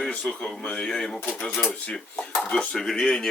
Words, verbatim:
Вислухав мене, я йому показав всі удостоверення.